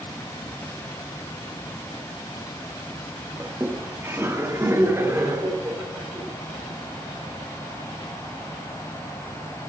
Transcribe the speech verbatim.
(no speech)